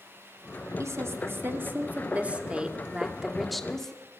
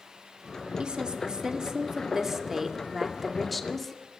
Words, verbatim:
He says the citizens of this state lack the richness